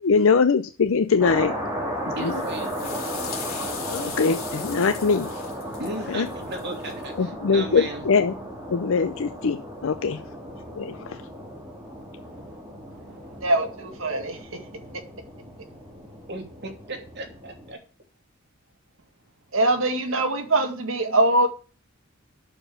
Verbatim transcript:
You know who's speaking tonight? Yes, ma'am. Okay, not me. No, no, no, ma'am. Minister T. Okay. That was too funny. Elder, you know we supposed to be old